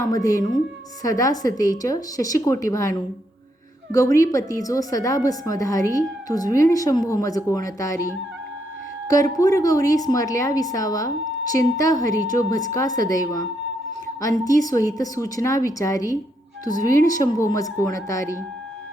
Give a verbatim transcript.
कामधेनू सदा सतेच शशिकोटी भानू, गौरीपती जो सदा भस्मधारी, तुझवीण शंभो मज कोण तारी. कर्पूर गौरी स्मरल्या विसावा, चिंता हरीचो भजका सदैवा. अंती सोहित सूचना विचारी, तुझवीण शंभो मज कोण तारी.